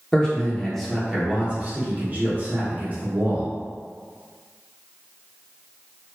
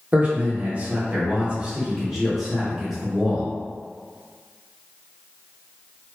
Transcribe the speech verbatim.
First men had slapped their wads of sticky congealed sap against the wall.